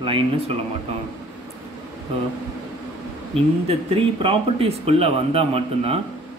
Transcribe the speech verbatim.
லைன்னு சொல்ல மாட்டோம். ஸோ இந்த த்ரீ ப்ராப்பர்ட்டிஸ்குள்ளே வந்தால் மட்டும்தான்